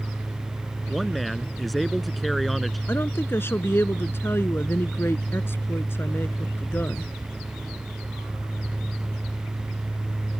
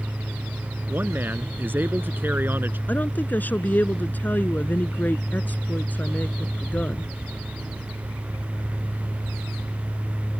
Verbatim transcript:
one man is able to carry on a... I don't think I shall be able to tell you of any great exploits I may have begun.